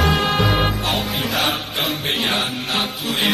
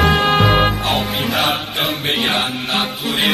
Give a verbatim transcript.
Ao pintar também a natureza.